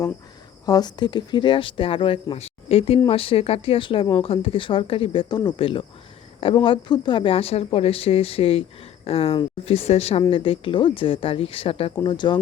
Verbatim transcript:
এবং হজ থেকে ফিরে আসতে আরও এক মাস। এই তিন মাসে কাটিয়ে আসলো এবং ওখান থেকে সরকারি বেতনও পেল এবং অদ্ভুতভাবে আসার পরে সে সেই অফিসের সামনে দেখলো যে তার রিক্সাটা কোনো জং